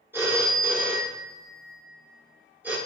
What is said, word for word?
(no speech)